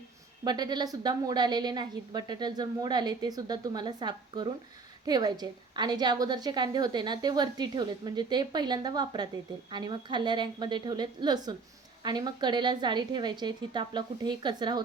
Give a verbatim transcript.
बटाट्याला सुद्धा मोड आलेले नाहीत. बटाट्याला जर मोड आले ते सुद्धा तुम्हाला साफ करून ठेवायचे. आणि जे अगोदरचे कांदे होते ना ते वरती ठेवलेत म्हणजे ते पहिल्यांदा वापरात येतील. आणि मग खाल्ल्या रँकमध्ये ठेवलेत लसूण. आणि मग कडेला जाळी ठेवायची आहे. तिथं आपला कुठेही कचरा होत